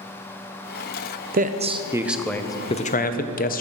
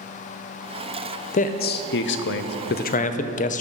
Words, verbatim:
"This," he exclaimed, with a triumphant gesture.